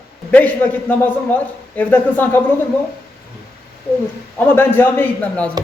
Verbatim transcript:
Beş vakit namazım var. Evde kılsan kabul olur mu? Olur. Ama ben camiye gitmem lazım.